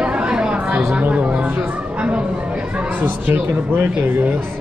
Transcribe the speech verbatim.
There's another one. It's just taking a break, I guess.